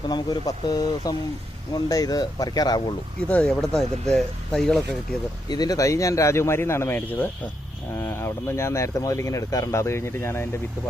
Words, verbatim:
ഇപ്പം നമുക്കൊരു പത്ത് ദിവസം കൊണ്ട് ഇത് പറിക്കാറാവുള്ളൂ. ഇത് എവിടുന്നാണ് ഇതിൻ്റെ തൈകളൊക്കെ കിട്ടിയത്? ഇതിൻ്റെ തൈ ഞാൻ രാജകുമാരിയിൽ നിന്നാണ് മേടിച്ചത്. അവിടെ നിന്ന് ഞാൻ നേരത്തെ മുതൽ ഇങ്ങനെ എടുക്കാറുണ്ട്. അത് കഴിഞ്ഞിട്ട് ഞാൻ അതിൻ്റെ വിത്ത്